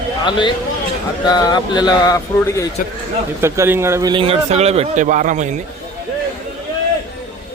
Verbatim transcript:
आलोय आता आपल्याला फ्रूट घ्यायचं. इथं कलिंगड बिलिंगड सगळं भेटते बारा महिने.